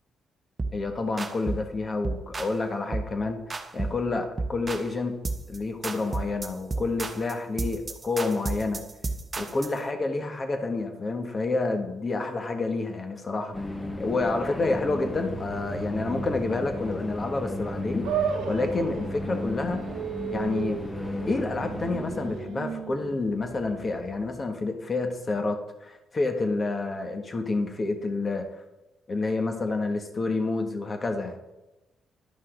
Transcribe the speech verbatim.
هي طبعا كل ده فيها، واقول لك على حاجه كمان، يعني كل كل ايجنت ليه قدره معينه، وكل سلاح ليه قوه معينه، وكل حاجه ليها حاجه تانية، فاهم؟ فهي دي احلى حاجه ليها يعني بصراحه. وعلى فكره هي حلوه جدا، آه يعني انا ممكن اجيبها لك ونبقى نلعبها بس بعدين. ولكن الفكره كلها يعني ايه الالعاب التانية مثلا بتحبها في كل مثلا فئه؟ يعني مثلا في فئه السيارات، فئه ال- الشوتينج، فئه ال- اللي هي مثلا الستوري مودز وهكذا يعني.